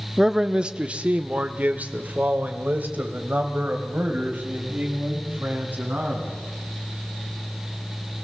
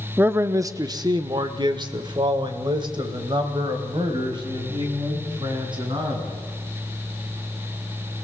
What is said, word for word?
Reverend Mister Seymour gives the following list of the number of murders in England, France, and Ireland.